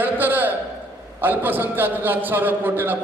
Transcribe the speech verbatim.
ಹೇಳ್ತಾರೆ ಅಲ್ಪಸಂಖ್ಯಾತರಿಗೆ ಹತ್ತು ಸಾವಿರ ಕೋಟಿನ